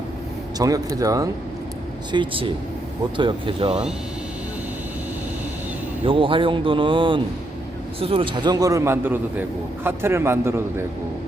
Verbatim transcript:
정역회전, 스위치, 오토 역회전. 요거 활용도는 스스로 자전거를 만들어도 되고 카트를 만들어도 되고